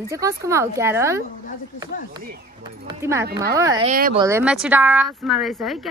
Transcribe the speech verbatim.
चाहिँ कसकोमा हो क्यारल तिमीहरुकोमा हो ए भोले मेची डारासमा रहेछ है